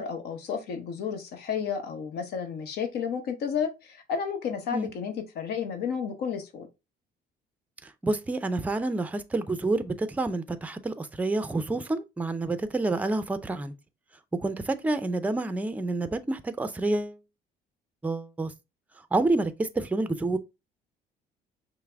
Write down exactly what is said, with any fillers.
أو أوصاف للجذور الصحية أو مثلا المشاكل اللي ممكن تظهر، أنا ممكن إمم. أساعدك إن أنت تفرقي ما بينهم بكل سهولة. بُصّي، أنا فعلًا لاحظت الجذور بتطلع من فتحات القصرية خصوصًا مع النباتات اللي بقى لها فترة عندي، وكنت فاكرة إن ده معناه إن النبات محتاج قصرية خلاص. عمري ما ركزت في لون الجذور